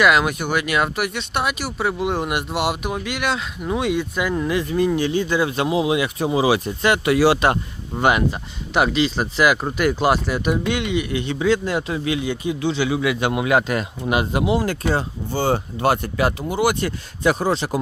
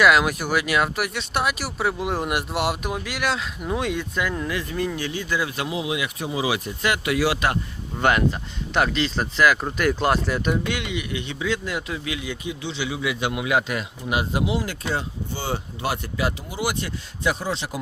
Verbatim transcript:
Ми сьогодні авто зі Штатів, прибули у нас два автомобіля, ну і це незмінні лідери в замовленнях в цьому році. Це Toyota Venza. Так, дійсно, це крутий, класний автомобіль, гібридний автомобіль, який дуже люблять замовляти у нас замовники в двадцять п'ятому році. Це хороша компанія.